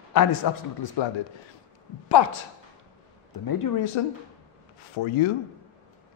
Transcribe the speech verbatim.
and it's absolutely splendid. But the major reason for you